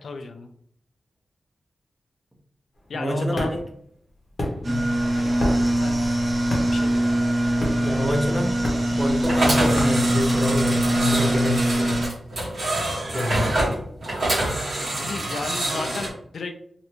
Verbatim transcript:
Tabii canım. O Yani açıdan ondan hani bir şey değil. yani o açıdan politik Yani zaten direkt